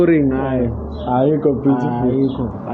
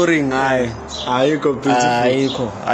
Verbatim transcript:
Ring, aye. Hayuko beautiful. Hayuko.